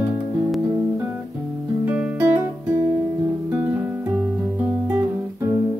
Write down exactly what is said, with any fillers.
(no speech)